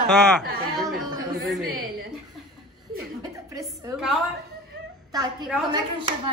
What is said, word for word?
Tá. Muita pressão. Calma. Tá, aqui, como é que a gente vai?